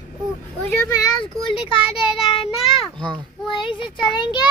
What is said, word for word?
वो जो मेरा स्कूल दिखा दे रहा है ना, हाँ, वहीं से चलेंगे।